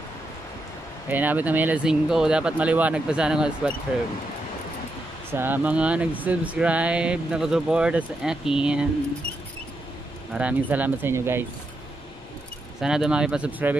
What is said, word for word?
Kaya nabit na may alas singko, dapat maliwanag pa sana ng squat term. Sa mga nag-subscribe, nag-support sa akin, maraming salamat sa inyo guys. Sana dumami pa subscriber